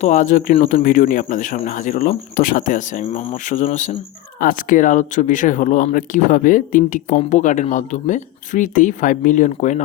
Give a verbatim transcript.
তো আজও একটি নতুন ভিডিও নিয়ে আপনাদের সামনে হাজির হলাম। তো সাথে আছে আমি মোহাম্মদ সুজন হোসেন। আজকের আলোচ্য বিষয় হলো আমরা কিভাবে তিনটি কম্বো কার্ডের মাধ্যমে ফ্রিতেই ফাইভ মিলিয়ন কয়েন